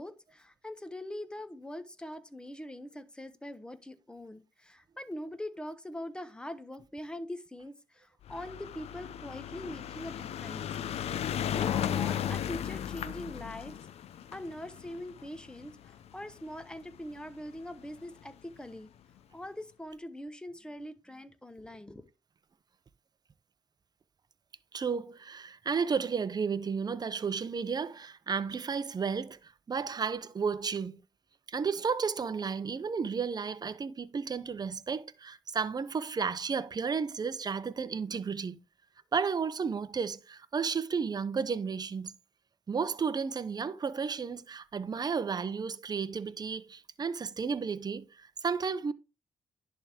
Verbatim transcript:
And suddenly the world starts measuring success by what you own. But nobody talks about the hard work behind the scenes on the people quietly making a difference. A teacher changing lives, a nurse saving patients, or a small entrepreneur building a business ethically. All these contributions rarely trend online. True. And I totally agree with you. You know that social media amplifies wealth but hides virtue. And it's not just online, even in real life, I think people tend to respect someone for flashy appearances rather than integrity. But I also notice a shift in younger generations. Most students and young professions admire values, creativity, and sustainability, sometimes